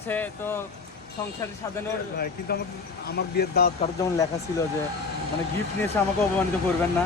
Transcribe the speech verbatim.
সে তো সংসার সাজানোর কিন্তু আমাকে আমার বিয়ের দাওয়াত কার্ডে যেমন লেখা ছিল যে মানে গিফট নিয়ে এসে আমাকে অপমানিত করবেন না।